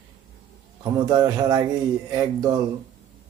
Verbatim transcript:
ক্ষমতায় আসার আগেই একদল